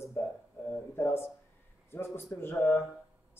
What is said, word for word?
B. I teraz w związku z tym, że